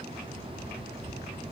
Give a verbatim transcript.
(no speech)